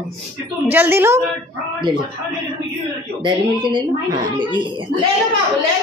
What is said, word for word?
जल्दी लो, ले लो, dairy milk ले लो। हाँ ले लो।